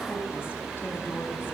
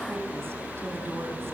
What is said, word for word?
(no speech)